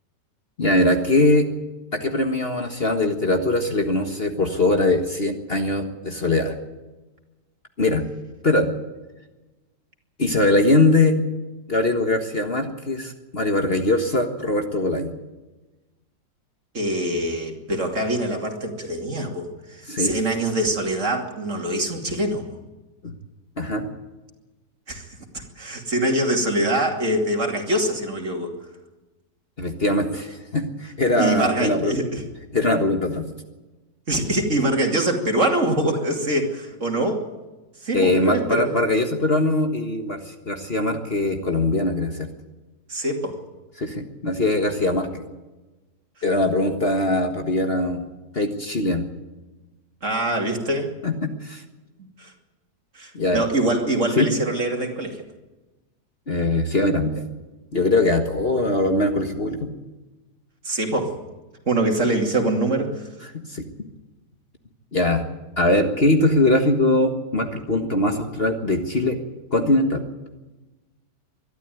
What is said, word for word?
Ya, era, ¿a qué, a qué premio nacional de literatura se le conoce por su obra de Cien años de soledad? Mira, espera. Isabel Allende, Gabriel García Márquez, Mario Vargas Llosa, Roberto Bolaño. Eh, pero acá viene la parte entretenida, po. Cien Sí, años de soledad no lo hizo un chileno, po. ajá. Cien años de soledad eh, de Vargas Llosa, si no me equivoco. Efectivamente. Y Era, Vargas, era, era una pregunta trampa. y Vargas Llosa es peruano, po. Sí, ¿o no? Sí, Eh, pues, es Mar- Var- peruano. Vargas Llosa es peruano y Mar- García Márquez es colombiana, creo, ¿cierto? Sí, po. Sí, sí. Nací de García Márquez. Era una pregunta para pillar a un fake Chilean. Ah, ¿viste? Ya, No, igual, igual me lo hicieron sí. leer del colegio. Eh, sí, a mí también. Yo creo que a todos, al menos colegio público. Sí, po. Uno que sale del liceo con números. Sí. Ya, a ver, ¿qué hito geográfico marca el punto más austral de Chile continental?